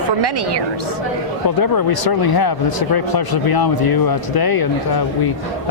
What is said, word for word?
for many years. Well, Deborah, we certainly have, and it's a great pleasure to be on with you uh, today, and uh, we